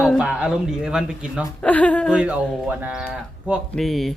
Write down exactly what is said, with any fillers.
เอาปลาอารมณ์ดีไอ้วันไปกินเนาะโดยเอาอันน่ะพวกนี่